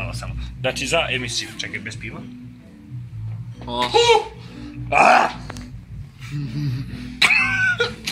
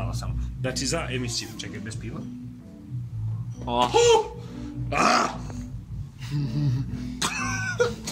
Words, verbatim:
samo. Znači za emisiju, čekaj, bez piva. Oh. Ah!